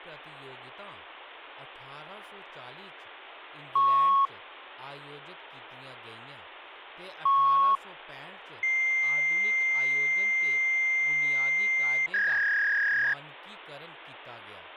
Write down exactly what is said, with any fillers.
प्रतियोगितां ठारां सौ चालीं च इंग्लैंड च आयोजत कीतियां गेइयां ते ठारां सौ पैंह्ट च आधुनिक आयोजन ते बुनियादी कायदें दा मानकीकरण कीता गेआ।